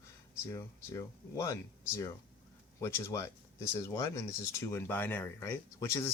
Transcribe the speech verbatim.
zero, zero, one, zero, which is what? This is one and this is two in binary, right? Which is